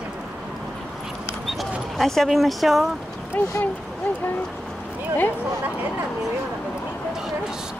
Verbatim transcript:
遊びましょう。はいはいはいはい。え？そんな変な匂いようなので見てくれる。